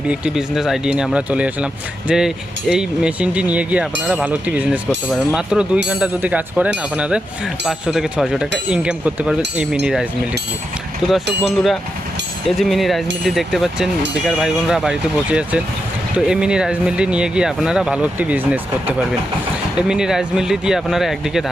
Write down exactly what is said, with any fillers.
একটি business idea নিয়ে আমরা চলে আসলাম যে এই মেশিনটি নিয়ে গিয়ে আপনারা ভালো একটি বিজনেস করতে পারবেন। মাত্র দুই ঘন্টা যদি কাজ করেন আপনাদের পাঁচশো থেকে ছয়শো টাকা ইনকাম করতে পারবেন এই মিনি রাইস মিলটি দিয়ে। তো দর্শক বন্ধুরা, এই যে মিনি রাইস মিলটি দেখতে পাচ্ছেন, বেকার ভাই বোনরা বাড়িতে বসে আছেন, তো এই মিনি রাইস মিলটি নিয়ে গিয়ে আপনারা ভালো একটি বিজনেস করতে পারবেন। এই মিনি রাইস মিলটি দিয়ে আপনারা একদিকে